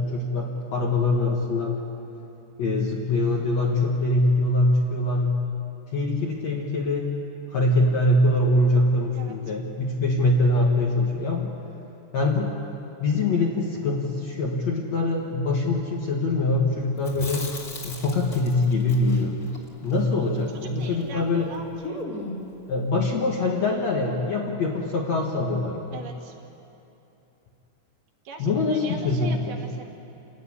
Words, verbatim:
Çocuklar arabaların arasından e, zıplıyorlar, diyorlar, çöplere gidiyorlar, çıkıyorlar. Tehlikeli tehlikeli hareketler yapıyorlar oyuncakların üstünde. üç beş metreden atmaya çalışıyor. Ya. Yani bu bizim milletin sıkıntısı şu ya. Bu çocukları başında kimse durmuyor. Bu çocuklar böyle sokak kedisi gibi büyüyor. Nasıl olacak? Bu çocuklar böyle başıboş hadi derler yani. Yapıp yapıp sokağa salıyorlar. Evet. Gerçekten ya da şey yapıyor mesela.